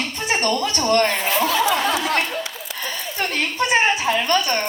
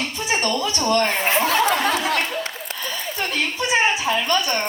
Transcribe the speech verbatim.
이 푸제 너무 좋아해요. 전 이 푸제랑 잘 맞아요.